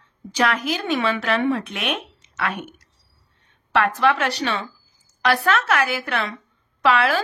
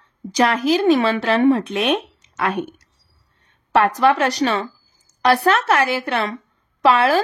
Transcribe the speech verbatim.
जाहीर निमंत्रण म्हटले आहे। पाचवा प्रश्न, असा कार्यक्रम पाळन